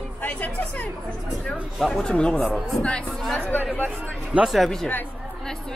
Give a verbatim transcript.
А я вообще с вами покажу. Да, очень много народу. Настя, Настя, обиди. Настя.